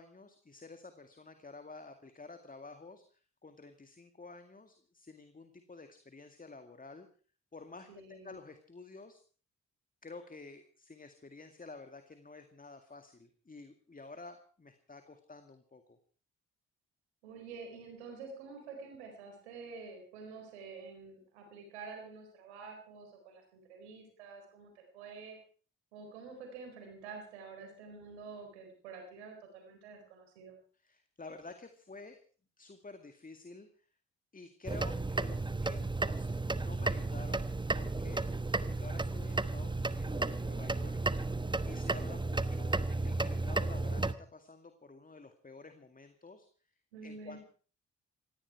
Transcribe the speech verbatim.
años y ser esa persona que ahora va a aplicar a trabajos con treinta y cinco años sin ningún tipo de experiencia laboral. Por más que tenga los estudios, creo que sin experiencia la verdad que no es nada fácil y, y ahora me está costando un poco. Oye, y entonces, ¿cómo fue que empezaste, pues no sé, en aplicar algunos trabajos o con las entrevistas? ¿Cómo te fue? ¿O cómo fue que enfrentaste ahora este mundo que para ti era totalmente desconocido? La verdad que fue súper difícil y creo que también no me ayudaron porque llegar a un y se que el mercado laboral está pasando por uno de los peores momentos en cuanto